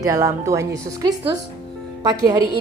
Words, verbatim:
dalam Tuhan Yesus Kristus. Pagi hari ini